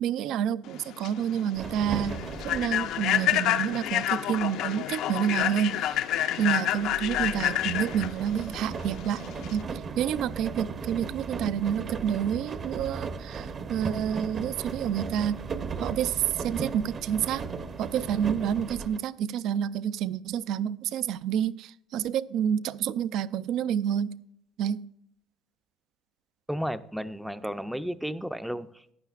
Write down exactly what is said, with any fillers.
Mình nghĩ là ở đâu cũng sẽ có thôi, nhưng mà người ta vẫn đang người Việt Nam vẫn đang có cái thiên hướng thích người nước ngoài hơn, nên là cái việc thu hút nhân tài của nước mình nó đang bị hạ nhiệt lại. Nếu như mà cái việc cái việc thu hút nhân tài này nó cân đối giữa uh, giữa suy nghĩ của người ta, họ biết xem xét một cách chính xác, họ biết phán đoán một cách chính xác, thì chắc chắn là cái việc chảy máu chất xám nó cũng sẽ giảm đi, họ sẽ biết um, trọng dụng nhân tài của đất nước mình hơn. Đấy. Đúng rồi, mình hoàn toàn đồng ý với ý kiến của bạn luôn.